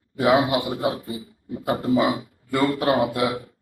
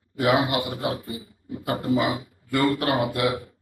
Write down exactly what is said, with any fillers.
ਗਿਆਨ ਹਾਸਲ ਕਰਕੇ ਮੁਕੱਦਮਾ ਯੋਗ ਧਾਰਾਵਾਂ ਤਹਿਤ